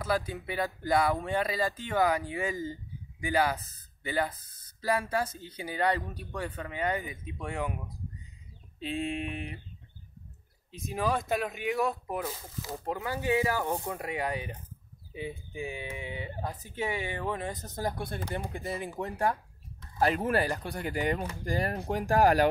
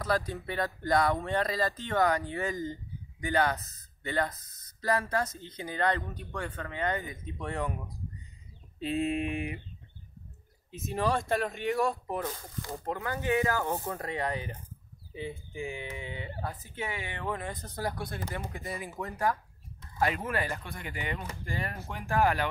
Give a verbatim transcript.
la, la humedad relativa a nivel de las, de las plantas y generar algún tipo de enfermedades del tipo de hongos. Y, y si no, están los riegos por, o por manguera o con regadera. Este, así que bueno, esas son las cosas que tenemos que tener en cuenta, algunas de las cosas que tenemos que tener en cuenta a la hora